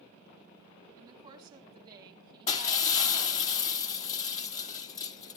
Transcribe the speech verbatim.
In the course of the day, he had